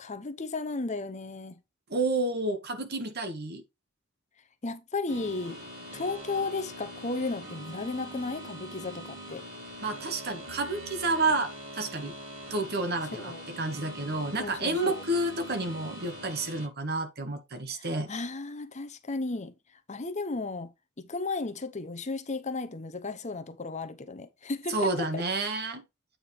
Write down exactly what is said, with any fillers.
歌舞伎座なんだよね。おー、歌舞伎見たい？やっぱり、東京でしかこういうのって見られなくない？歌舞伎座とかって。まあ確かに歌舞伎座は確かに東京ならではってそう。感じだけど、なんそうか演そうそう。目とかにも寄ったりするのかなって思ったりして、ああ、確かに。あれでも、行く前にちょっと予習していかないと難しそうなところはあるけどね。そうだね。